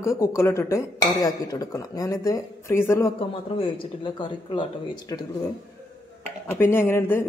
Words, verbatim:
കുക്കറിലിട്ടിട്ട് കറി ആക്കിയിട്ടെടുക്കണം. ഞാനിത് ഫ്രീസറിൽ വെക്കാൻ മാത്രം വേവിച്ചിട്ടില്ല, കറിക്കുള്ളാട്ടോ വേവിച്ചിട്ടെടുത്തത്. അപ്പം പിന്നെ എങ്ങനെയുണ്ട്